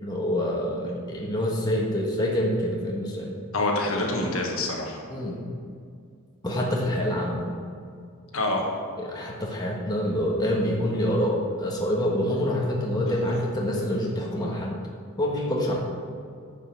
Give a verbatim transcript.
اللي هو اللي هو ازاي انت ازاي تعمل كده، فاهم ازاي؟ هو تحليلاته ممتازة الصراحة. مم. وحتى في الحياة العامة، اه. يعني حتى في حياتنا اللي هو دايما بيكون ليه آراء صائبة، وعمره عارف انت اللي هو دايما عارف انت الناس اللي مش بتحكم على حد، هو ما بيحكمش على حد.